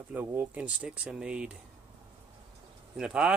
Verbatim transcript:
A couple of walking sticks I made in the past.